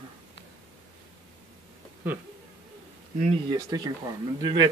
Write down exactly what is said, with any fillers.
Hmm. Nio stycken kvar, men du vet